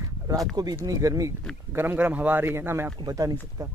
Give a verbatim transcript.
रात को भी इतनी गर्मी गरम गरम हवा आ रही है ना, मैं आपको बता नहीं सकता।